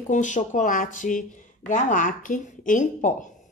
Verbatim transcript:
com chocolate Galac em pó.